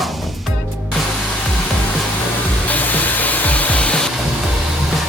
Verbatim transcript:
(no speech)